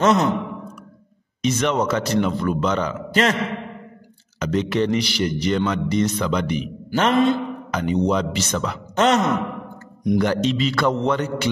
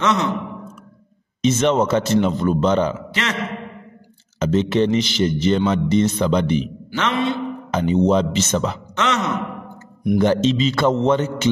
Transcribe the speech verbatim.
Aha. Iza wakati na vulubara. Kya. Abeke ni shejema din sabadi. Nam. Ani wabi saba. Aha. Nga ibika wari